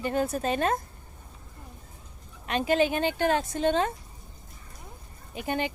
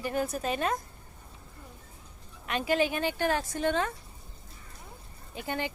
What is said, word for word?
ফেলছে তাই না? আঙ্কেল এখানে একটা রাখছিল না, এখানে